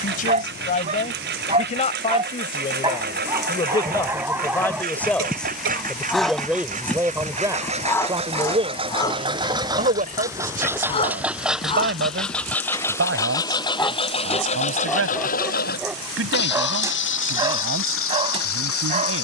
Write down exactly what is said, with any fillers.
teachers ride them. We cannot find food for you any longer. You are big enough and can provide for yourselves. But the food I'm raising is way up on the ground, flapping their wings. I know what helpless chicks we are. Goodbye, Mother. Goodbye, Hans. Let's promise together. Good day, Brother. Goodbye, Hans. You see the air.